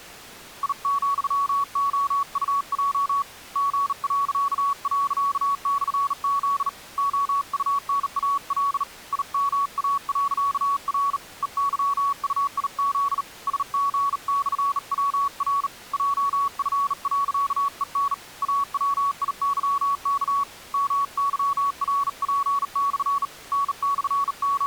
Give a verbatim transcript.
(no speech)